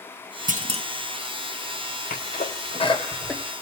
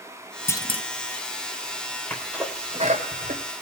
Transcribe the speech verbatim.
(no speech)